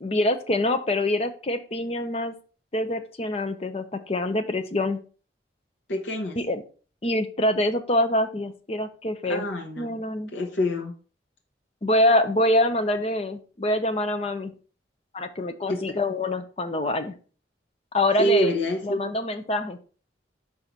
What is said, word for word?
Vieras que no, pero vieras qué piñas más decepcionantes, hasta que dan depresión. Pequeñas. Y, y tras de eso todas ácidas, vieras qué feo. Ay, no, no, no, no. Qué feo. Voy a, voy a mandarle, voy a llamar a mami para que me consiga Está... una cuando vaya. Ahora sí, le, le mando un mensaje.